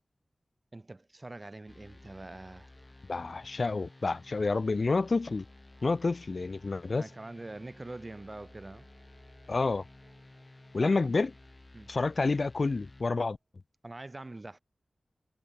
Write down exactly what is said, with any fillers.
انت بتتفرج عليه من امتى بقى؟ بعشقه بعشقه يا ربي، من وانا طفل، من وانا طفل يعني في انا المدرسه. كان عندي نيكلوديان بقى وكده. اه، ولما كبرت مم. اتفرجت عليه بقى كله ورا بعض. انا عايز اعمل ده.